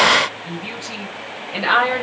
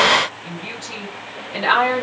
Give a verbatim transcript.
in beauty and iron